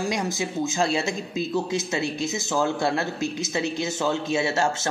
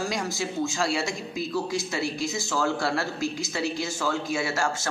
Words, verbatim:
में हमसे पूछा गया था कि पी को किस तरीके से सॉल्व करना है। तो पी किस तरीके से सॉल्व किया जाता है आप